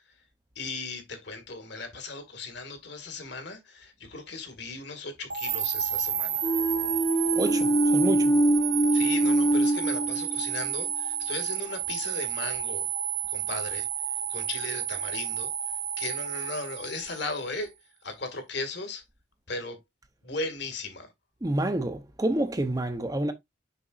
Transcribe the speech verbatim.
Y te cuento, me la he pasado cocinando toda esta semana. Yo creo que subí unos ocho kilos esta semana. Ocho, eso es mucho. Sí, no, no, pero es que me la paso cocinando. Estoy haciendo una pizza de mango, compadre, con chile de tamarindo. Que no, no, no, no, es salado, ¿eh? A cuatro quesos, pero buenísima. Mango, ¿cómo que mango? A una...